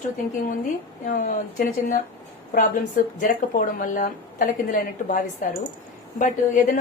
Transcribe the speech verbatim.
Thinking ఉంది. చిన్న చిన్న ప్రాబ్లమ్స్ జరగకపోవడం వల్ల తలకిందులైనట్టు భావిస్తారు. బట్ ఏదైనా